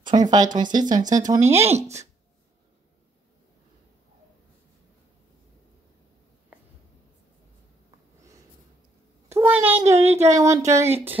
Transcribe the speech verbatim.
twenty-five, twenty-six, twenty-seven, twenty-eight. twenty-nine, thirty, thirty-one, thirty-two.